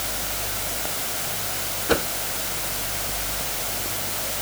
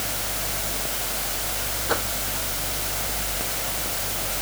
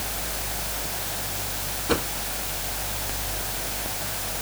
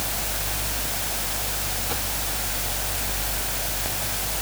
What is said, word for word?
(no speech)